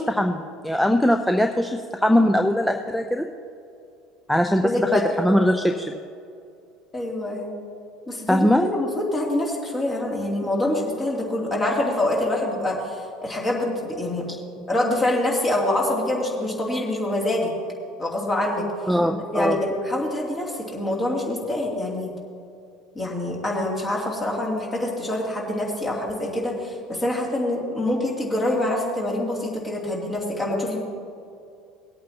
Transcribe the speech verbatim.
تستحمى، يعني أنا ممكن أخلّيها تخش تستحمى من أولها لآخرها كده، علشان بس دخلت الحمام من غير شبشب. أيوه، أيوه. بس طب ما فاهمة؟ المفروض تهدّي نفسِك شوية يا رنا، يعني الموضوع مش مستاهل ده كله، أنا عارفة إن في أوقات الواحد بيبقى الحاجات بت يعني رَد فعل نفسي أو عصبي كده مش مش طبيعي، مش بمزاجِك، بيبقى غصب عنِّك، بس آه، يعني آه. حاولي تهدّي نفسِك، الموضوع مش مستاهل يعني يعني أنا مش عارفة بصراحة، أنا محتاجة استشارة حد نفسي أو حاجة زي كده، بس أنا حاسة إن ممكن أنتِ تجربي مع نفسِك تمارين بسيطة كده تهدّي نفسِك أمّا تشوفي